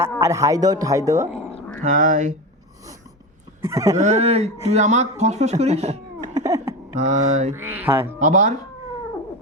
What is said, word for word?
আর high দাও, high দাও। High. এই তুই আমাকে ফসফস করিস? High high. আবার